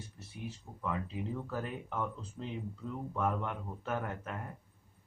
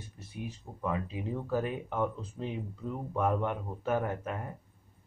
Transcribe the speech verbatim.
Species को continue करे और उसमें इम्प्रूव बार बार होता रहता है।